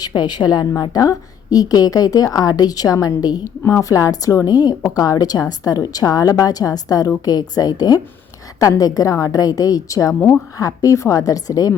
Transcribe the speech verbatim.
Special అన్నమాట. ఈ cake అయితే ఆర్డర్ ఇచ్చామండి. మా ఫ్లాట్స్లోనే ఒక ఆవిడ చేస్తారు, చాలా బాగా చేస్తారు కేక్స్ అయితే. తన దగ్గర ఆర్డర్ అయితే ఇచ్చాము. Happy fathers day.